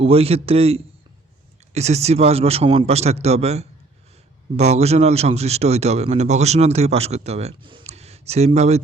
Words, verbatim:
উভয় ক্ষেত্রেই SSC pass বা সমান পাস থাকতে হবে, ভোকেশনাল সংশ্লিষ্ট হইতে হবে, মানে ভোকেশনাল থেকে পাস করতে হবে। সেমভাবে